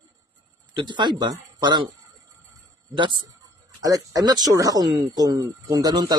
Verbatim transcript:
twenty-five ba? Parang, that's, like, I'm not sure ha kung, kung, kung ganun talaga.